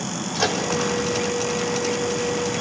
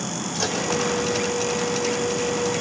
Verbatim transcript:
(no speech)